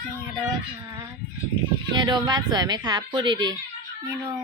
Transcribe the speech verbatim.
เมียโดมครับเมียโดมวาดสวยไหมครับพูดดีๆเมียโดม